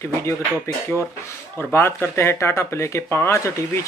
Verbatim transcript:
video के topic की ओर और बात करते हैं टाटा प्ले के पांच टीवी